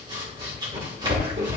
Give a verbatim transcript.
(no speech)